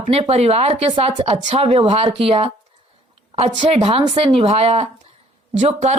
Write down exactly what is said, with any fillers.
अपने परिवार के साथ अच्छा व्यवहार किया, अच्छे ढंग से निभाया। जो कर्म